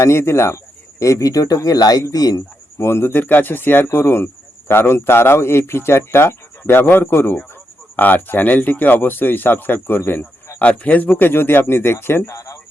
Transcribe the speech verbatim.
জানিয়ে দিলাম। এই ভিডিওটাকে লাইক দিন, বন্ধুদের কাছে শেয়ার করুন, কারণ তারাও এই ফিচারটা ব্যবহার করুক। আর চ্যানেলটিকে অবশ্যই সাবস্ক্রাইব করবেন। আর ফেসবুকে যদি আপনি দেখছেন